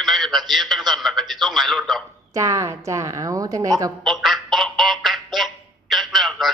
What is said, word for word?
งไหนก็ที่ตั้งสั่นแล้วก็ที่ต้องไงรถดอกจ้าจ้าเอาจังไหนกับบอกกักบอกบอกกักบอกแก๊กแล้ว